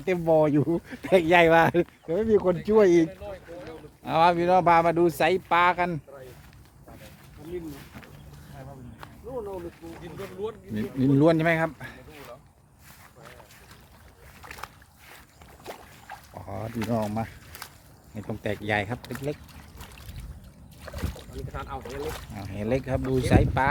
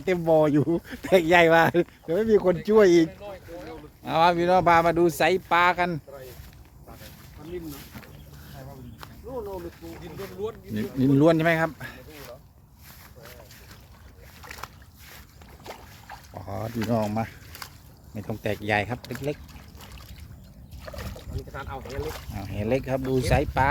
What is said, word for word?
เต็มบ่ออยู่แตกใหญ่มาเดี๋ยวไม่มีคนช่วยอีกเอาว่าพี่น้องพามาดูไซปลากันนินล้วนใช่ไหมครับอ๋อพี่น้องมาไม่ต้องแตกใหญ่ครับเล็กๆเอาแหเล็กครับดูไซปลา